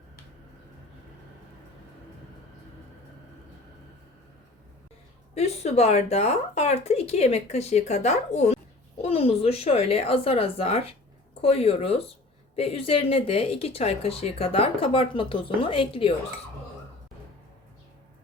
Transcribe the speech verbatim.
üç su bardağı artı iki yemek kaşığı kadar un. Unumuzu şöyle azar azar koyuyoruz ve üzerine de iki çay kaşığı kadar kabartma tozunu ekliyoruz.